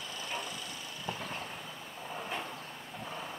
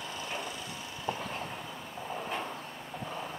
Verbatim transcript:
(no speech)